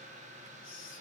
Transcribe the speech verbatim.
(no speech)